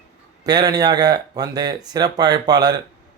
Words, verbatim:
பேரணியாக வந்து சிறப்பு அழைப்பாளர்